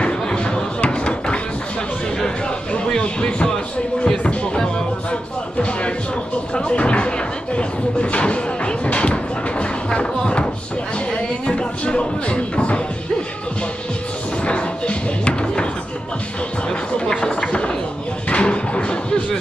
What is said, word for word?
Próbuję odmyślać, jest spoko. Kogo próbujemy? Pawło, ale ja nie wiem, czy w ogóle.